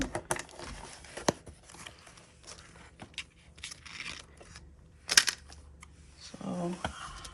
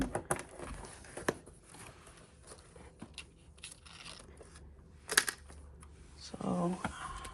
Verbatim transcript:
So